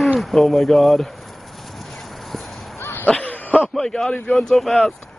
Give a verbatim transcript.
Oh my god. Oh my god, he's going so fast.